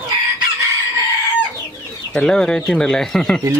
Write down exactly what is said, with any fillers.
എല്ലാ വെറൈറ്റി ഉണ്ടല്ലേ?